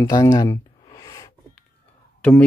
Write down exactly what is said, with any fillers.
tangan. Demi